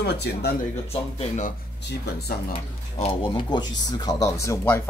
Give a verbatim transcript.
这么简单的一个装备呢，基本上呢，哦，我们过去思考到的是用 WiFi